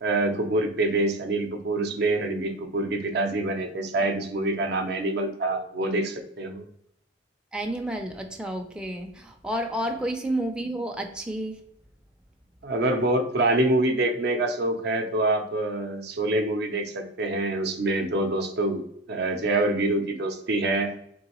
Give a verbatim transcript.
कपूर पे बेस्ड अनिल कपूर उसमें रणबीर कपूर के पिताजी बने थे, शायद उस मूवी का नाम एनिमल था, वो देख सकते हो। एनिमल, अच्छा ओके। और और कोई सी मूवी हो अच्छी? अगर बहुत पुरानी मूवी देखने का शौक है तो आप अ, शोले मूवी देख सकते हैं, उसमें दो दोस्तों अ, जय और वीरू की दोस्ती है।